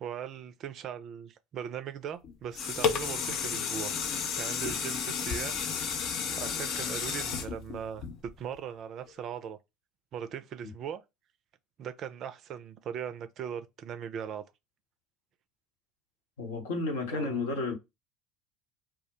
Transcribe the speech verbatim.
وهل تمشي على البرنامج ده بس تعمله مرتين في الأسبوع. يعني انزل الجيم ست أيام عشان كان قالوا لي إن لما تتمرن على نفس العضلة مرتين في الأسبوع ده كان أحسن طريقة إنك تقدر تنمي بيها العضلة. وكل ما كان ف المدرب